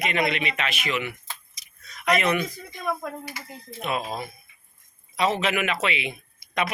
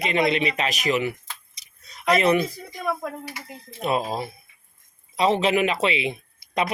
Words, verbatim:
ng limitasyon. Ayun. Oo. Ako ganun ako eh.